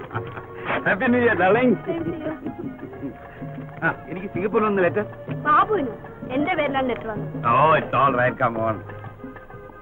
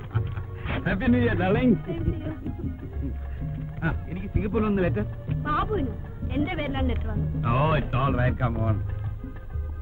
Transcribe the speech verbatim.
Happy New Year, darling. Ah, എനിക്ക് സിംഗപ്പൂരിൽ നിന്ന് ലെറ്റർ. ബാബുവിന് എന്റെ പേരിലാണ് ലെറ്റർ വന്നത്. Oh, it's all right. Come on.